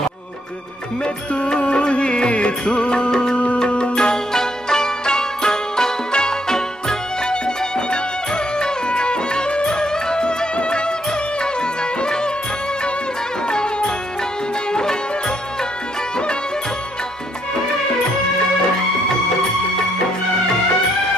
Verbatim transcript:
मैं तू ही तू,